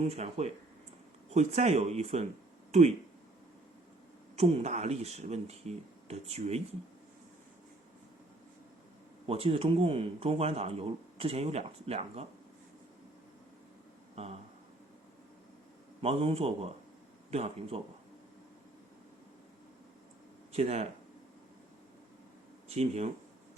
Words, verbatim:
中全会会再有一份对重大历史问题的决议。我记得中共中国共产党有之前有两两个啊，毛泽东做过，邓小平做过，现在习近平